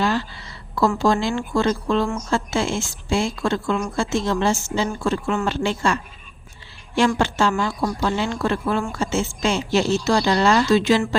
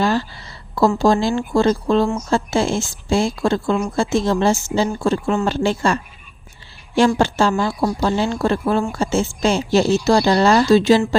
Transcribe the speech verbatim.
komponen kurikulum K T S P, kurikulum K tiga belas, dan kurikulum Merdeka. Yang pertama, komponen kurikulum K T S P, yaitu adalah tujuan